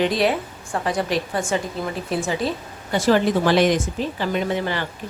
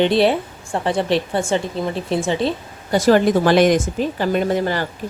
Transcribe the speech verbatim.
Ready आहे सकाळच्या ब्रेकफास्टसाठी किंवा टिफिनसाठी। कशी वाटली तुम्हाला ही रेसिपी कमेंटमध्ये मला नक्की